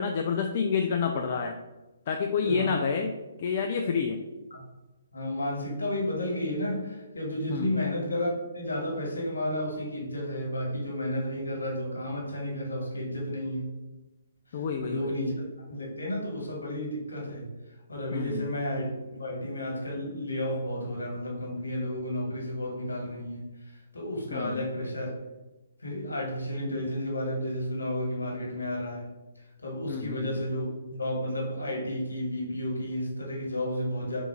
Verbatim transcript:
ना जबरदस्ती इंगेज करना पड़ रहा है, ताकि कोई ये ना कहे कि यार ये फ्री है। हाँ, मानसिकता वही बदल गई है ना कि अब जो जितनी हम्म। मेहनत कर रहा है उतने ज्यादा पैसे कमा रहा है उसी की इज्जत है, बाकी जो मेहनत नहीं कर रहा जो काम अच्छा नहीं कर रहा उसकी इज्जत नहीं है। तो वही वही लोग वही। नीचे दिखाने लगते हैं ना, तो वो सब बड़ी दिक्कत है। और अभी जैसे हम्म। मैं आईटी आईटी में आजकल ले ऑफ बहुत हो रहा है, मतलब कंपनियां लोगों को नौकरी से बहुत निकाल रही हैं, तो उसका हम्म। अलग प्रेशर है। फिर आर्टिफिशियल इंटेलिजेंस के बारे में जैसे सुना होगा कि मार्केट में आ रहा है, तो अब हम्म। उसकी वजह हम्म। से लोग जॉब, मतलब आईटी की, बीपीओ की, इस तरह की जॉब्स भी बहुत ज़्यादा